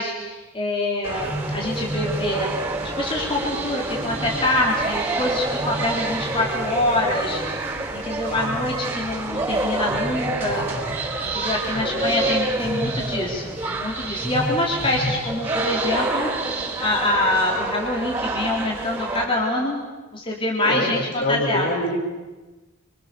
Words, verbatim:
é, a gente vê é, as pessoas com cultura ficam até tarde, coisas que ficam abertas vinte e quatro horas, entendeu? À noite que não termina nunca. Aqui na Espanha tem, tem muito disso, muito disso. E algumas festas, como por exemplo a, a, o Halloween, que vem aumentando a cada ano, você vê mais gente fantasiada.